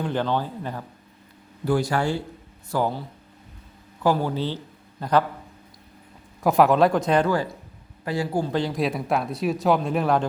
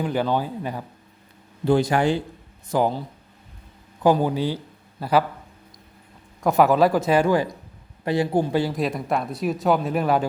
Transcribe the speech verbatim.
มันเหลือน้อยนะครับโดยใช้สองข้อมูลนี้นะครับก็ฝากกดไลค์กดแชร์ด้วยไปยังกลุ่มไปยังเพจต่างๆที่ชื่นชอบในเรื่องราว